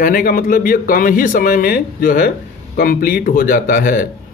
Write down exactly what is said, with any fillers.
कहने का मतलब ये कम ही समय में जो है कंप्लीट हो जाता है।